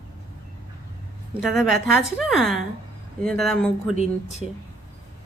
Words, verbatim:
দাদা ব্যথা আছে না, এই জন্য দাদা মুখ ঘুরিয়ে নিচ্ছে।